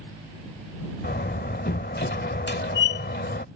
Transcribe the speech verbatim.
(no speech)